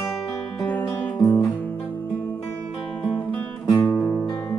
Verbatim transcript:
(no speech)